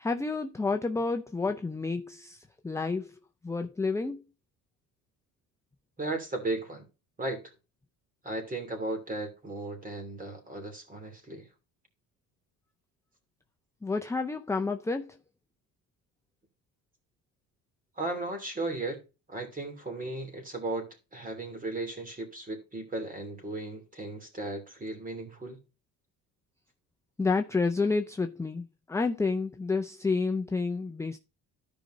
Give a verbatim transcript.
Have you thought about what makes life worth living? That's the big one, right? I think about that more than the others, honestly. What have you come up with? I'm not sure yet. I think for me, it's about having relationships with people and doing things that feel meaningful. That resonates with me. I think the same thing based.